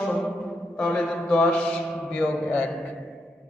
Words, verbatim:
তাহলে দশ বিয়োগ এক